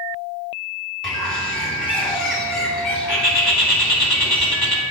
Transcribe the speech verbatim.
(no speech)